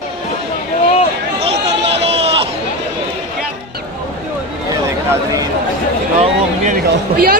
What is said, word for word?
दिखाओ वो दिखाओ यार।